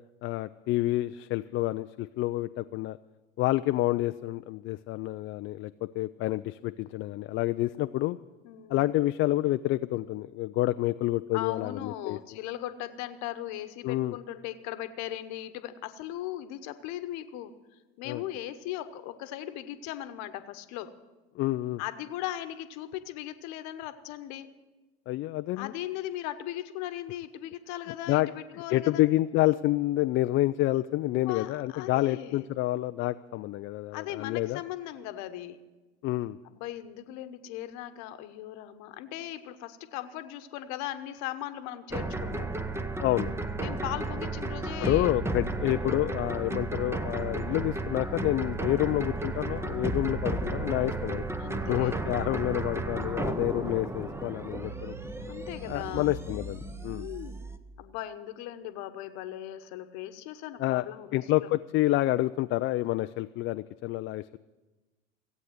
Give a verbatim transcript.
ఆహ్, టీవీ షెల్ఫ్‌లో గాని, షెల్ఫ్‌లో పెట్టకుండా వాల్‌కి మౌంట్ చేస్తున్ చేశాను గాని, లేకపోతే పైన డిష్ పెట్టించడం గాని, అలాగే చేసినప్పుడు హ్మ్. అలాంటి విషయాల్లో గూడా వ్యతిరేకత ఉంటుంది. గోడకు మేకులు కొట్టొద్దు అవును. అలాగని జెప్పేసి. చీలలు కొట్టొద్దంటారు. ఏసీ హ్మ్. పెట్టుకుంటుంటే ఇక్కడ పెట్టారేంటి? ఇటు పె అసలు ఇది చెప్పలేదు మీకు. ఆ! మేము ఏసీ ఒక ఒక సైడ్ బిగిచ్చామనమాట ఫస్ట్‌లో. హ్మ్. హ్మ్. అది గూడా ఆయనకి చూపిచ్చి బిగించలేదని రచ్చండి. అయ్యో! అదేంది? అదేందది మీరు అటు బిగించుకున్నారేంది? ఇటు బిగించాలి గదా! ఇటు నాకు పెట్టుకోవాలి ఎటు గదా! బిగించాల్సింది నిర్ణయించాల్సింది నేను అబ్బా! గదా! అంటే అదే. గాలి ఎటు నుంచి రావాలో నాకు సంబంధం గదా! అది అదే మనకి అనలేదా? సంబంధం గదా అది. హ్మ్. అబ్బా! ఎందుకులెండి చేరినాక అయ్యో రామా! అంటే ఇప్పుడు ఫస్ట్ కంఫర్ట్ జూసుకొని కదా అన్ని సామాన్లు మనం చేర్చుకుంటాం. అవును. మేము పాలు పొంగిచ్చిన రోజే ఇప్పుడు పెట్ ఇప్పుడు ఆహ్, ఏమంటారు ఆహ్, ఇల్లు తీసుకున్నాక నేను ఏ రూమ్‌లో కూర్చుంటానో, ఏ రూమ్‌లో పడుకుంటానో నా ఇష్టం అది. అంతే. నువ్వొచ్చి ఆ రూమ్‌లోనే పడుకోవాలి, అదే రూమ్‌లో ఏసి ఏసుకోవాలని చెప్పడం అంతే ఆహ్, గదా! మన ఇష్టం గదా! అది. హ్మ్. హ్మ్. అబ్బా! ఎందుకులెండి బాబోయ్! భలే అసలు ఫేస్ చేశాను ఆ! ప్రాబ్లమ్ ఫస్ట్‌లో. ఇంట్లోకొచ్చి ఇలాగ అడుగుతుంటారా? ఏమన్నా షెల్ఫ్‌లు గాని, కిచెన్‌లో అలాగే షెల్ఫ్